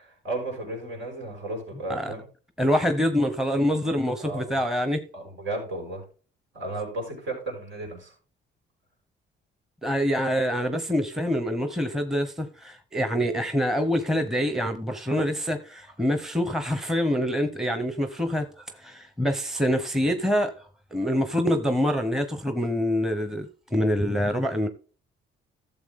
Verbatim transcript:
اول ما فابريزو بينزل خلاص ببقى آه، فاهم. الواحد يضمن خلاص المصدر الموثوق اه. بتاعه يعني. اه بجد والله، انا بثق فيه اكتر من النادي نفسه. آه، يعني انا بس مش فاهم الم- الماتش اللي فات ده يا اسطى. يعني احنا اول ثلاث دقايق يعني برشلونه لسه مفشوخه حرفيا من الانت، يعني مش مفشوخه بس نفسيتها المفروض متدمره ان هي تخرج من من الربع